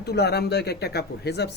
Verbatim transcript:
তুলো আরামদায়ক একটা কাপড়। হেজাব